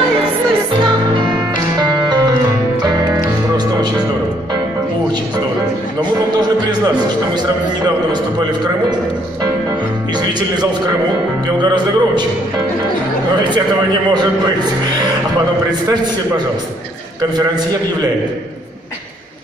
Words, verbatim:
Просто очень здорово. Очень здорово. Но мы вам должны признаться, что мы сравнительно недавно выступали в Крыму, и зрительный зал в Крыму пел гораздо громче. Но ведь этого не может быть. А потом представьте себе, пожалуйста, конферансье объявляет: